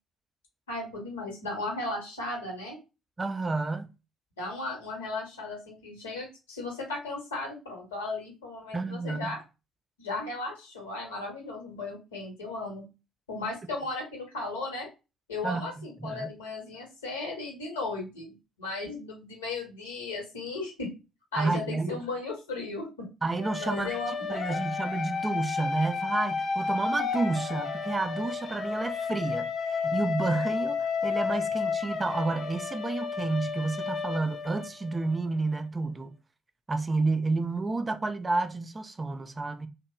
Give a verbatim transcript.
Ai, pô, demais. Dá uma relaxada, né? Aham. Dá uma, uma relaxada assim que chega. Se você tá cansado, pronto. Ali foi o momento que você Aham. já, já relaxou. Ai, é maravilhoso um banho quente. Eu amo. Por mais que eu moro aqui no calor, né? Eu amo assim, quando é de Aham. manhãzinha cedo e de noite. Mas do- de meio-dia, assim, aí Ai, já tem que ser um banho frio. aí não chama Mas nem eu de amo. banho, a gente chama de ducha, né? Fala, ai, vou tomar uma ducha, porque a ducha pra mim ela é fria. E o banho, ele é mais quentinho e tal. Agora, esse banho quente que você tá falando antes de dormir, menina, é tudo. Assim, ele, ele muda a qualidade do seu sono, sabe?